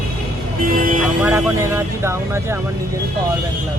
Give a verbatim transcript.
আমার এখন energy down আছে, আমার নিজেরই পাওয়ার ব্যাংক লাগবে।